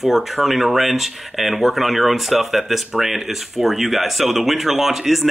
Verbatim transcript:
for turning a wrench and working on your own stuff, that this brand is for you guys. So the winter launch is now.